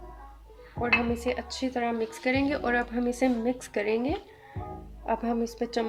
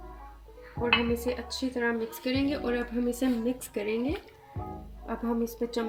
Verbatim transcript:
और हम इसे अच्छी तरह मिक्स करेंगे। और अब हम इसे मिक्स करेंगे। अब हम इस पर चम्मच